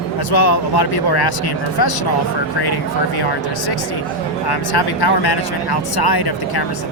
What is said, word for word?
As well, a lot of people are asking Professional for creating for V R three sixty um, is having power management outside of the cameras